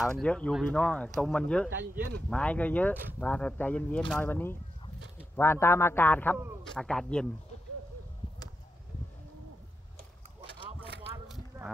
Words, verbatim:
มันเยอะอยู่พี่น้องตุ่มมันเยอะไม้ก็เยอะวานใจเย็นๆหน่อยวันนี้วานตามอากาศครับอากาศเย็น